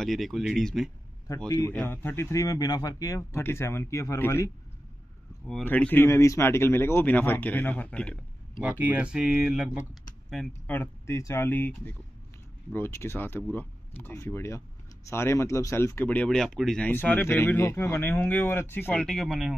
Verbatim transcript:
वाली देखो लेडीज में थर्टी थ्री में बिना फर की है, थर्टी सेवन की है फर वाली, और थर्टी थ्री में भी इसमें आर्टिकल मिलेगा वो बिना फर के बिना फर का। बाकी ऐसे लगभग अड़तीस चालीस देखो ब्रोच के साथ है पूरा, काफी बढ़िया। सारे मतलब सेल्फ के बढ़िया बढ़िया आपको डिजाइन सारे बेबी हॉक में बने होंगे और अच्छी क्वालिटी के बने होंगे।